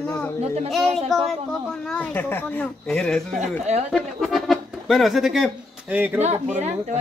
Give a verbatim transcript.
No, no te me subas el coco, coco no. no, el coco no. Bueno, ¿hacete qué? Eh, creo no, que por mira, el...